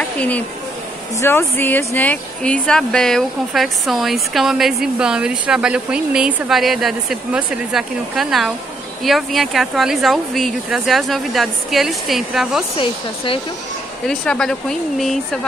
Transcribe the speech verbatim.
Aqui, Josias, né? Isabel, Confecções, Cama, Mesa e Banho. Eles trabalham com imensa variedade. Eu sempre mostro eles aqui no canal. E eu vim aqui atualizar o vídeo, trazer as novidades que eles têm pra vocês, tá certo? Eles trabalham com imensa variedade.